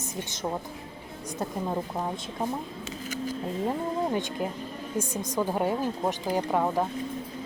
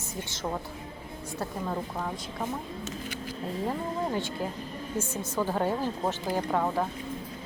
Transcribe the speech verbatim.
Світшот з такими рукавчиками. Є новиночки. вісімсот гривень коштує, правда.